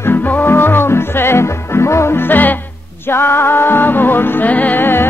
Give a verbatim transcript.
Montse, Montse, ya volveré.